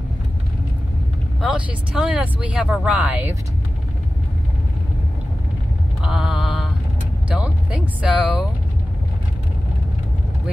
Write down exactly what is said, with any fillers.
Well, she's telling us we have arrived. Uh, don't think so.